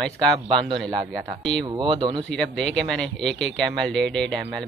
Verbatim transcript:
इसका बंद होने लग गया था। वो दोनों सिर्फ दे के मैंने एक एक एम एल डेढ़ डेढ़ एम एल